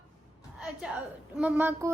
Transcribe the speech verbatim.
अच्छा मम्मा को